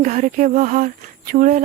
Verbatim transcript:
घर के बाहर चूड़े